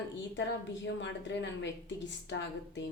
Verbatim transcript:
ಈ ಥರ ಬಿಹೇವ್ ಮಾಡಿದ್ರೆ ನನ್ನ ವ್ಯಕ್ತಿಗೆ ಇಷ್ಟ ಆಗುತ್ತೆ